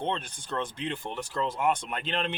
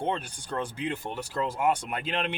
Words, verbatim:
gorgeous. This girl is beautiful. This girl is awesome. Like, you know what I mean?